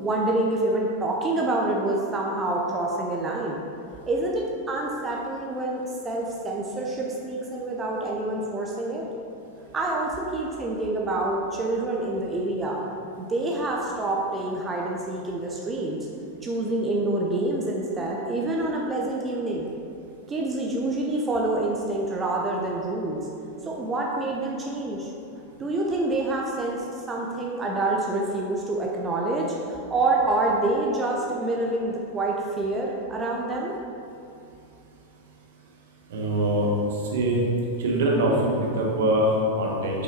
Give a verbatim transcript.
wondering if even talking about it was somehow crossing a line. Isn't it unsettling when self-censorship sneaks in without anyone forcing it? I also keep thinking about children in the area. They have stopped playing hide and seek in the streets, choosing indoor games instead, even on a pleasant evening. Kids usually follow instinct rather than rules. So what made them change? Do you think they have sensed something adults refuse to acknowledge, or are they just mirroring the quiet fear around them? Uh, see, children often pick up uh, on